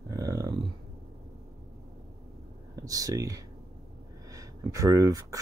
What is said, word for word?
Um, let's see. Improve